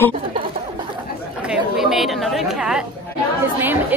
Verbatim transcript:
Okay, we made another cat. His name is